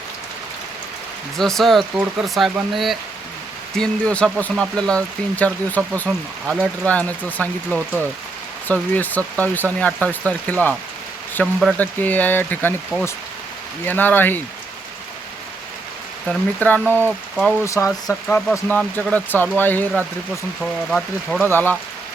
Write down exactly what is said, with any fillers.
जसं तोडकर साहेबांनी तीन दिवसापासून आपल्याला तीन चार दिवसापासून अलर्ट राहण्याचं सांगितलं होतं, सव्वीस सत्तावीस आणि अठ्ठावीस तारखेला शंभर टक्के या ठिकाणी पाऊस येणार आहे. तर मित्रांनो, पाऊस आज सकाळपासून आमच्याकडं चालू आहे. रात्रीपासून थो रात्री थोडा झाला,